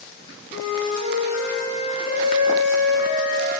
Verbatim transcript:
(no speech)